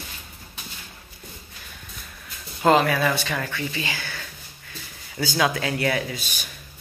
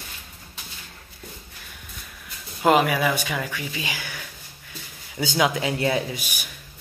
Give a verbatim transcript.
Oh man, that was kind of creepy. And this is not the end yet. There's